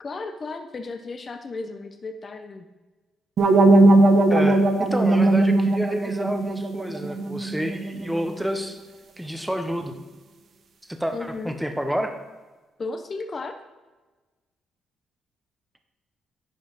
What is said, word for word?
Claro, claro, pediatria é chato mesmo, é muito detalhe, né? É, então, na verdade, eu queria revisar algumas coisas, né, com você e, e outras pedir sua ajuda. Você tá com Uhum. tempo agora? Tô sim, claro.